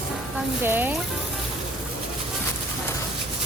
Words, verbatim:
한 개.